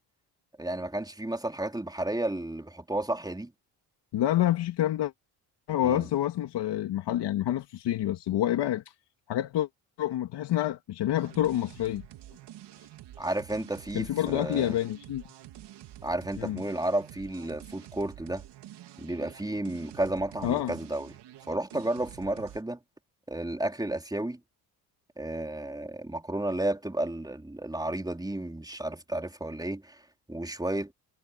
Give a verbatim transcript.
يعني ما كانش فيه مثلا الحاجات البحرية اللي بيحطوها صاحية دي؟ لا لا مفيش الكلام ده. هو بس امم. هو اسمه صي- محل، يعني محل نفسه صيني، بس جواه ايه بقى، حاجات طرق، تحس انها شبيهه بالطرق المصريه. عارف انت في كان في في برضه اكل ياباني في. عارف انت في مول مم. العرب في الفود كورت ده، بيبقى فيه م- كذا مطعم من اه. كذا دولة. فروحت اجرب في مرة كده الاكل الاسيوي. آه، مكرونة اللي هي بتبقى ال- ال- العريضة دي، مش عارف تعرفها ولا ايه، وشوية